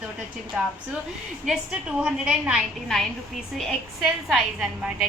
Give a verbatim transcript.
తోటి వచ్చిన tops just two hundred and ninety nine rupees XL size అనమాట.